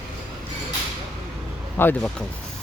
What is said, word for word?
Haydi bakalım.